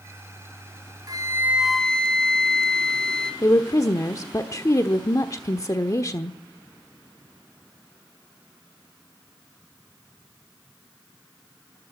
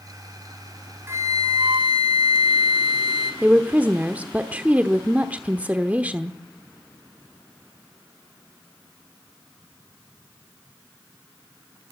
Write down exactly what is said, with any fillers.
They were prisoners, but treated with much consideration.